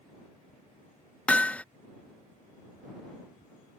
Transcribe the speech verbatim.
(no speech)